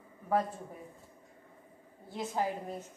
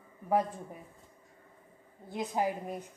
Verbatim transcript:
बाजू है, ये साइड में इसकी